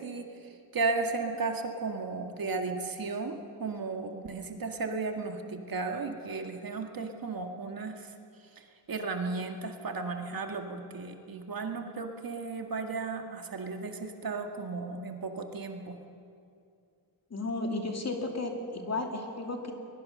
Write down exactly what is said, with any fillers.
Sí, ya debe ser un caso como de adicción, como necesita ser diagnosticado y que les den a ustedes como unas herramientas para manejarlo, porque igual no creo que vaya a salir de ese estado como en poco tiempo. No, y yo siento que igual es algo que